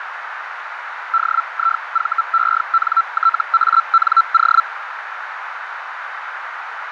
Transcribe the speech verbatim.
(no speech)